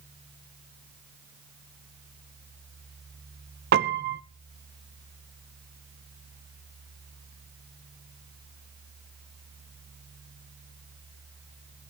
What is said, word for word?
(no speech)